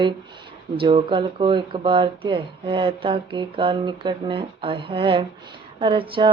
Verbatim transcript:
जो कल को एक बार त्य है ताकि काल निकट न है। रक्षा